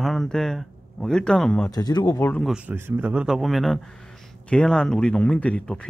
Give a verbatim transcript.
하는데 뭐 일단은 뭐 저지르고 보는 걸 수도 있습니다. 그러다 보면은 개연한 우리 농민들이 또